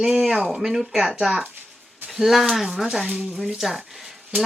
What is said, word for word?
แล้วเมนูกะจะล่างนอกจากนี้เมนูจะ